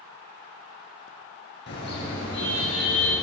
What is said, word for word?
(no speech)